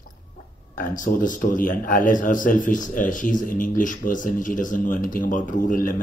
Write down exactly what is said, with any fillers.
and so the story. And Alice herself is uh, she's an English person, she doesn't know anything about rural